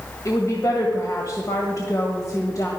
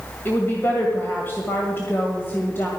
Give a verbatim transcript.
It would be better, perhaps, if I were to go and see Madame